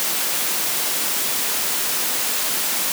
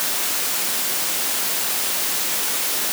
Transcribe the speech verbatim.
(no speech)